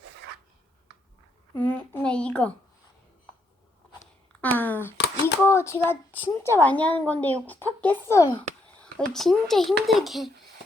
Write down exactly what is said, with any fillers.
음, 네, 이거. 아, 이거 제가 진짜 많이 하는 건데 이거 쿠파 깼어요. 진짜 힘들게